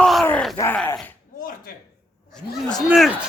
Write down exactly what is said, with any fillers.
Morte! Morte! Смерть!